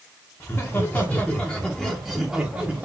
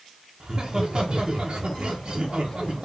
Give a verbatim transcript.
(no speech)